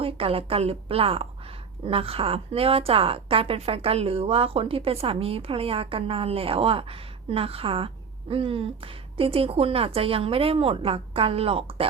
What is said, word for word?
ให้กันและกันหรือเปล่านะคะไม่ว่าจะการเป็นแฟนกันหรือว่าคนที่เป็นสามีภรรยากันนานแล้วอ่ะนะคะอืมจริงๆคุณอาจจะยังไม่ได้หมดรักกันหรอกแต่